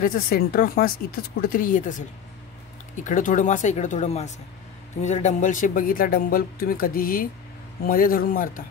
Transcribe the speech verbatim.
याचं centre of mass इथंच कुठेतरी येत असेल. इकडं थोडं मास आहे, इकडं थोडं मास आहे. तुम्ही जर डंबल शेप बघितला, डंबल तुम्ही कधीही मध्ये धरून मारता